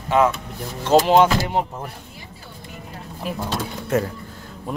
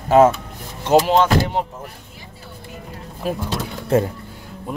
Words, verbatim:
Ah, ¿cómo hacemos? Espera.